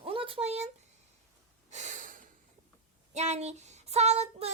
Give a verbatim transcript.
unutmayın. Yani sağlıklı